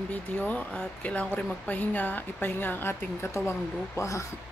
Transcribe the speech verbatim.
video at kailangan ko rin magpahinga, ipahinga ang ating katawang lupa.